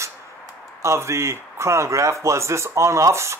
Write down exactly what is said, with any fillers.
of the chronograph was this on-off